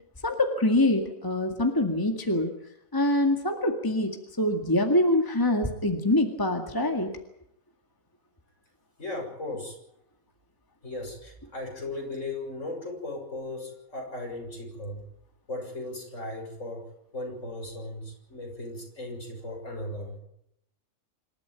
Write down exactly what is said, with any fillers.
some to create, uh, some to nature, and some to teach. So everyone has a unique path, right? Yeah, of course. Yes, I truly believe no true purpose are identical. What feels right for one person may feel empty for another.